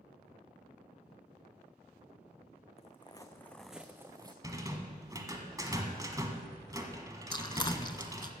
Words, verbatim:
(no speech)